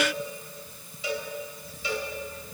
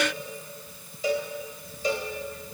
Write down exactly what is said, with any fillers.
(no speech)